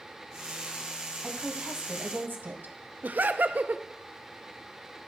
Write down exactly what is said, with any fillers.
I protested against it.